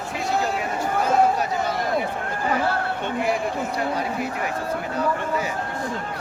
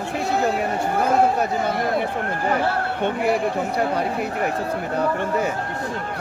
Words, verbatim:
세 시 경에는 중간선까지만 허용했었는데 거기에도 경찰 바리케이드가 있었습니다. 그런데